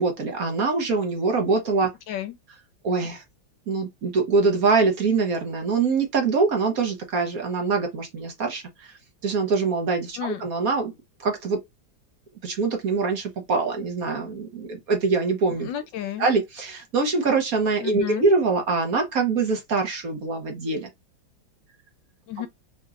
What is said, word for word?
работали, а она уже у него работала, Окей. ой, ну, д года два или три, наверное. Но не так долго, но она тоже такая же, она на год, может, меня старше. То есть она тоже молодая девчонка, М. но она как-то вот почему-то к нему раньше попала. Не знаю, э, это я не помню М, окей. деталей. Ну, в общем, короче, она Мгм. эмигрировала, а она как бы за старшую была в отделе. Мгм.